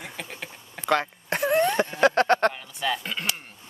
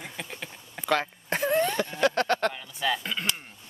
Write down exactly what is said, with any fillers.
Quack. Right on the set.